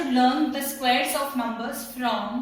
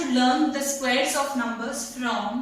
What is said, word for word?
Learn the squares of numbers from